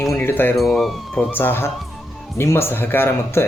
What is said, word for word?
ನೀವು ನೀಡ್ತಾ ಇರೋ ಪ್ರೋತ್ಸಾಹ, ನಿಮ್ಮ ಸಹಕಾರ ಮತ್ತು